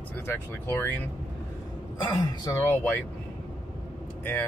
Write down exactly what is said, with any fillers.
It's actually chlorine. So they're all white. And